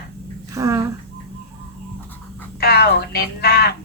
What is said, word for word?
ค่ะเก้าเน้นล่าง